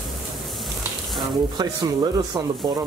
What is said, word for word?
And we'll place some lettuce on the bottom.